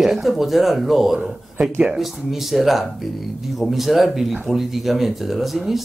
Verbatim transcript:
gente voterà loro, questi miserabili, dico miserabili politicamente della sinistra.